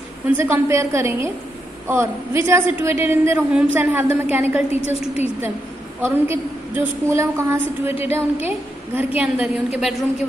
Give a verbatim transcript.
उनसे कंपेयर करेंगे, और which are situated in their homes and have the mechanical teachers to teach them, और उनके जो स्कूल है वो कहाँ सिचुएटेड है, उनके घर के अंदर ही, उनके बेडरूम के